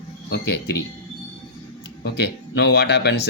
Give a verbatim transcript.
Okay, three. Okay, now what happens?